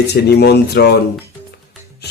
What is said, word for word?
নিমন্ত্রণ।